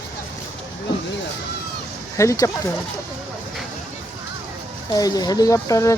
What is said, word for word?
helicopter, এই যে হেলিকপ্টারের